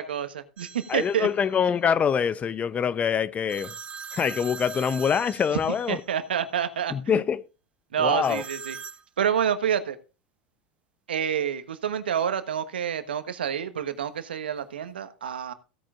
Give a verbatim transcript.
cosa. Ahí te sueltan con un carro de eso y yo creo que hay que, hay que buscarte una ambulancia de una vez. No, wow. sí, sí, sí. Pero bueno, fíjate. Eh, justamente ahora tengo que, tengo que salir porque tengo que salir a la tienda a